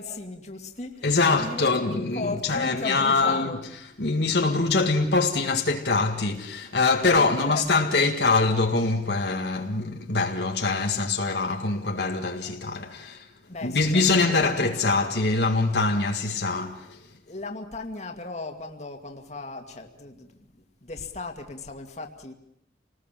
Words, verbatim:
giusti? Esatto, cioè mi, ha, mi sono bruciato in posti inaspettati, eh, però nonostante il caldo comunque bello, cioè nel senso era comunque bello da visitare. Beh, Bis- sì. Bisogna andare attrezzati, la montagna si sa. La montagna però quando, quando fa, cioè, d- d- d'estate pensavo infatti